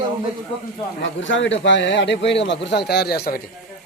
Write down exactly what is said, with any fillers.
మా గురుసామి అడే పోయింది మా గురుసామి తయారు చేస్తాం.